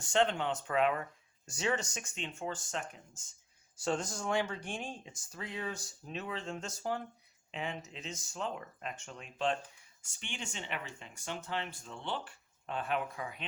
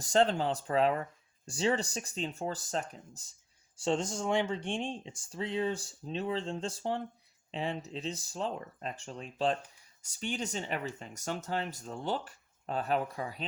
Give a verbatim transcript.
seven miles per hour, zero to sixty in four seconds. So this is a Lamborghini. It's three years newer than this one, and it is slower, actually. But speed isn't everything. Sometimes the look, uh, how a car handles